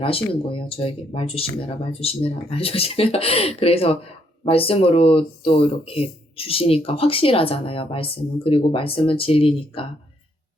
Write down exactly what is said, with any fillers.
하시는 거예요. 저에게 말 조심해라, 말 조심해라, 말 조심해라. 그래서 말씀으로 또 이렇게 주시니까 확실하잖아요. 말씀은. 그리고 말씀은 진리니까.